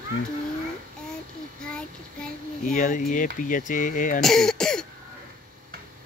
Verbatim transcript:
E R E P H A N T